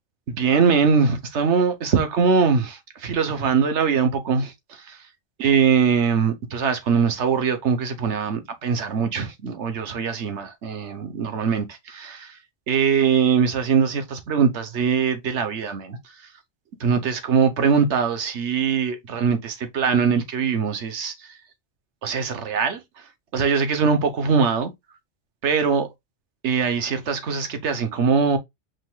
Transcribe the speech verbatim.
Bien, men, estamos, estaba como filosofando de la vida un poco. Eh, Tú sabes, cuando uno está aburrido, como que se pone a, a pensar mucho, o yo soy así más, eh, normalmente. Eh, me está haciendo ciertas preguntas de, de la vida, men. ¿Tú no te has como preguntado si realmente este plano en el que vivimos es, o sea, es real? O sea, yo sé que suena un poco fumado, pero eh, hay ciertas cosas que te hacen como